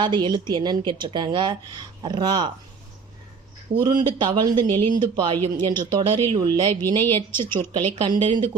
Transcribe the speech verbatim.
அது எழுத்து என்னன்னு கேட்டிருக்காங்க. ரா. உருண்டு தவழ்ந்து நெளிந்து பாயும் என்ற தொடரில் உள்ள வினையற்ற சொற்களை கண்டறிந்து